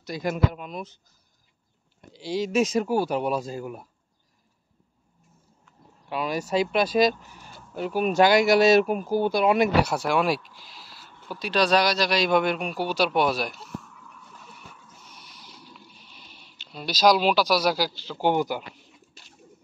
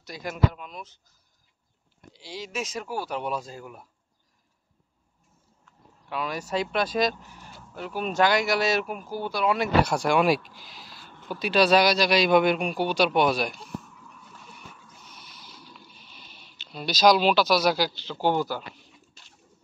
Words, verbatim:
এখানকার মানুষ এই দেশের কবুতর বলা যায় এগুলা, কারণ এই সাইপ্রাসের এরকম জায়গায় গেলে এরকম কবুতর অনেক দেখা যায়, অনেক প্রতিটা জায়গায় জায়গায় এইভাবে এরকম কবুতর পাওয়া যায়। বিশাল মোটা চাজাক একটা কবুতর।